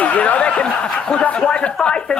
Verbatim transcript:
You know, they can put up quite a fight and